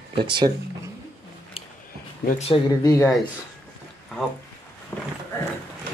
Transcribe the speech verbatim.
Let's check. Let's check ready guys. Học.